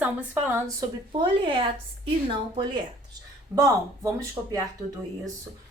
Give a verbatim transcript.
estamos falando sobre polietos e não polietos. Bom, vamos copiar tudo isso.